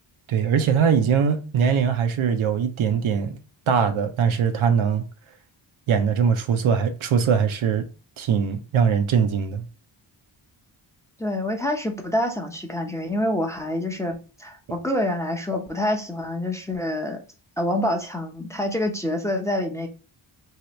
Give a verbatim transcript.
对，而且他已经年龄还是有一点点大的，但是他能演的这么出色，还出色，还是挺让人震惊的。对，我一开始不大想去看这个，因为我还就是我个人来说不太喜欢，就是呃王宝强他这个角色在里面